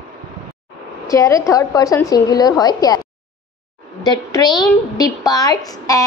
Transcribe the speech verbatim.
જ્યારે third person singular હોય ત્યારે ધ ટ્રેન ડિપાર્ટ્સ એટ